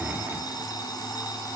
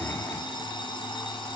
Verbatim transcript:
(no speech)